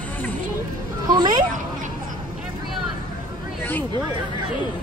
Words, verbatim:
Who, me?